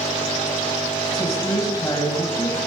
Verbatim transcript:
Sesli, hareketli.